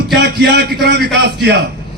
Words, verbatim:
क्या किया, कितना विकास किया।